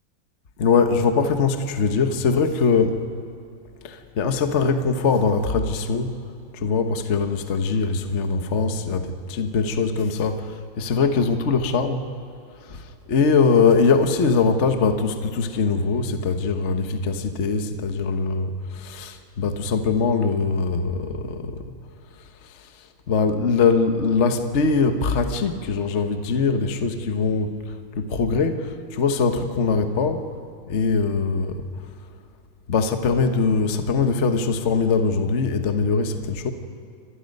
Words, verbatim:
Ouais, je vois parfaitement ce que tu veux dire. C'est vrai que il y a un certain réconfort dans la tradition, tu vois, parce qu'il y a la nostalgie, il y a les souvenirs d'enfance, il y a des petites belles choses comme ça. Et c'est vrai qu'elles ont tout leur charme. Et euh, il y a aussi les avantages bah, tout- de tout ce qui est nouveau, c'est-à-dire euh, l'efficacité, c'est-à-dire le, bah, tout simplement le, bah, la- l'aspect pratique, genre j'ai envie de dire, des choses qui vont, le progrès, tu vois, c'est un truc qu'on n'arrête pas. Et euh, bah, ça permet de, ça permet de faire des choses formidables aujourd'hui et d'améliorer certaines choses.